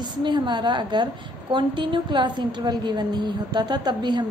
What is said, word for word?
इसमें हमारा अगर कंटिन्यू क्लास इंटरवल गिवन नहीं होता था तब भी हम